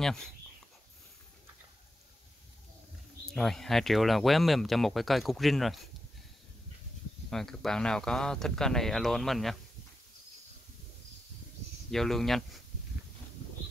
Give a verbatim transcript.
nha. Rồi hai triệu là quá mềm cho một cái cây cúc rin rồi. Rồi các bạn nào có thích cây này alo mình nha, giao lưu nhanh.